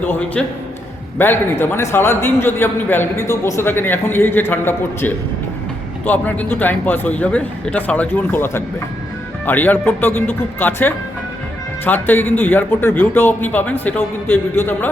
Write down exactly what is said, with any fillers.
হয়েছে ব্যালকনিতে, মানে সারাদিন যদি আপনি ব্যালকনিতেও বসে থাকেন, এখন এই যে ঠান্ডা পড়ছে, তো আপনার কিন্তু টাইম পাস হয়ে যাবে, এটা সারা জীবন খোলা থাকবে। আর এয়ারপোর্টটাও কিন্তু খুব কাছে, ছাদ থেকে কিন্তু এয়ারপোর্টের ভিউটাও আপনি পাবেন, সেটাও কিন্তু এই ভিডিওতে আমরা